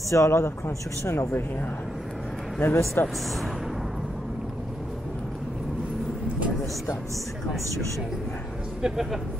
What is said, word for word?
Still a lot of construction over here. Never stops. Never stops construction.